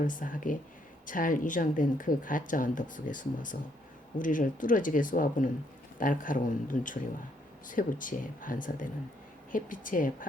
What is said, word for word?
감싸하게 잘 이장된 그 가짜 언덕 속에 숨어서 우리를 뚫어지게 쏘아보는 날카로운 눈초리와 쇠붙이에 반사되는 햇빛의